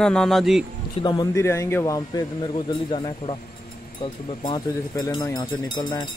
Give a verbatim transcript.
नाना जी सीधा मंदिर आएंगे, वहाँ पे मेरे को जल्दी जाना है थोड़ा, कल सुबह पाँच बजे से पहले ना यहाँ से निकलना है।